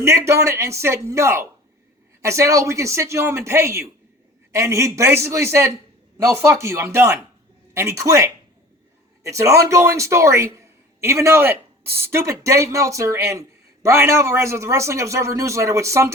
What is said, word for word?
nigged on it and said no. I said, oh, we can sit you home and pay you. And he basically said, no, fuck you, I'm done. And he quit. It's an ongoing story, even though that stupid Dave Meltzer and Brian Alvarez of the Wrestling Observer newsletter, which sometimes